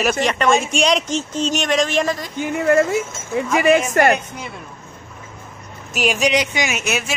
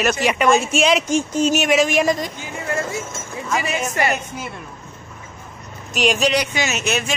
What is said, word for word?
লোক কি একটা বলছি, কি আর কি কি নিয়ে বেরোবি জানো তুই? কি নিয়ে বেরোবি? এফজেড এক্স নিয়ে বেরোবো। তুই এফজেড এক্স এফজেড